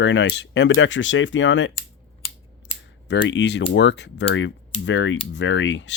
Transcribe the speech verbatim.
Very nice. Ambidextrous safety on it. Very easy to work. Very, very, very